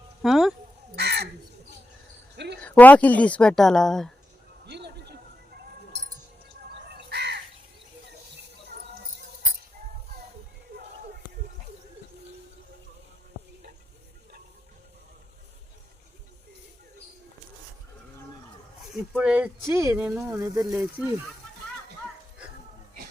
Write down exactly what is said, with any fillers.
వాకిలు తీసి పెట్టాలా? ఇప్పుడు వచ్చి నేను నిద్ర లేచి